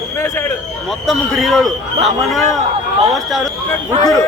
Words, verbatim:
మొత్తం ముగ్గురు హీరోలు, తమన్, పవర్ స్టార్ ముగ్గురు.